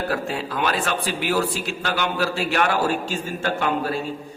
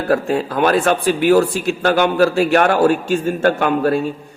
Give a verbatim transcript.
करते हैं, हमारे हिसाब से बी और सी कितना काम करते हैं, ग्यारह, और इक्कीस दिन तक काम करेंगे।